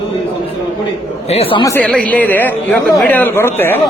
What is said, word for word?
ಏ ಸಮಸ್ಯೆ ಎಲ್ಲ ಇಲ್ಲೇ ಇದೆ, ಇವತ್ತು ಮೀಡಿಯಾದಲ್ಲಿ ಬರುತ್ತೆ.